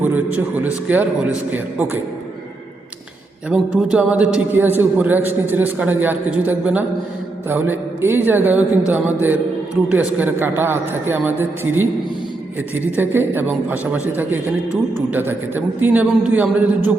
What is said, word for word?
উপরে হচ্ছে whole square whole square okay. এবং টু তো আমাদের ঠিকই আছে, উপরের এক্স নিচের এক্স কাটা গিয়ে আর কিছু থাকবে না, তাহলে এই জায়গায়ও কিন্তু আমাদের রুট স্কোয়ারে কাটা আর থাকে আমাদের থ্রি, এ থ্রি থাকে এবং পাশাপাশি থাকে এখানে টু, টুটা থাকে এবং তিন এবং দুই আমরা যদি যোগ